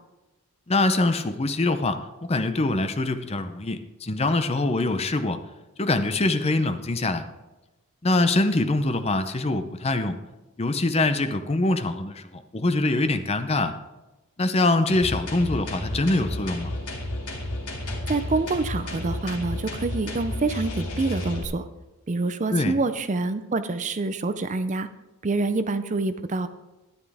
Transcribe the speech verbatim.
那像数呼吸的话，我感觉对我来说就比较容易。紧张的时候我有试过，就感觉确实可以冷静下来。那身体动作的话，其实我不太用，尤其在这个公共场合的时候，我会觉得有一点尴尬。那像这些小动作的话，它真的有作用吗？在公共场合的话呢，就可以用非常隐蔽的动作，比如说轻对，握拳或者是手指按压，别人一般注意不到。